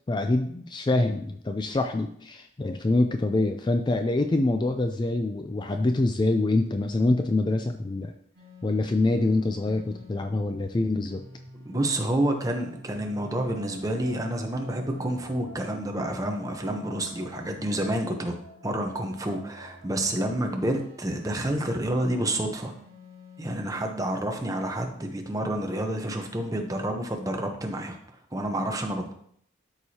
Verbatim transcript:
فأكيد مش فاهم، طب اشرح لي يعني الفنون القتالية. فأنت لقيت الموضوع ده إزاي و- وحبيته إزاي، وإمتى مثلا وأنت في المدرسة، ولا ولا في النادي وأنت صغير كنت بتلعبها، ولا فين بالظبط؟ بص، هو كان كان الموضوع بالنسبة لي، أنا زمان بحب الكونغ فو والكلام ده بقى، فاهم، وأفلام بروسلي والحاجات دي، وزمان كنت بتمرن كونغ فو. بس لما كبرت دخلت الرياضة دي بالصدفة. يعني أنا حد عرفني على حد بيتمرن الرياضة دي، فشفتهم بيتدربوا فاتدربت معاهم، وأنا معرفش أنا